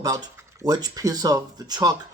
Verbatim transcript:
about which piece of the chalk